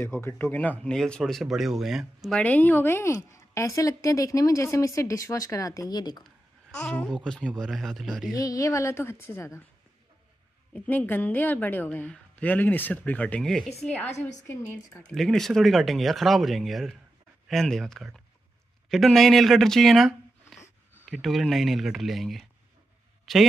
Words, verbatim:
देखो किट्टू के ना नेल्स थोड़े से बड़े हो गए हैं। बड़े नहीं हो गए, ऐसे लगते हैं देखने में जैसे हम इससे डिश वॉश कराते हैं। ये देखो फोकस नहीं हो पा रहा है, हाथ हिला रही है। ये ये वाला तो हद से ज्यादा इतने गंदे और बड़े हो गए हैं। तो यार लेकिन इससे थोड़ी काटेंगे, इसलिए आज हम इसके नेल्स काटेंगे। लेकिन इससे थोड़ी काटेंगे यार, खराब हो जाएंगे यार। रहने दे मत काट। किट्टू नई नेल कटर चाहिए ना, किट्टू के लिए नई नेल कटर ले आएंगे। चाहिए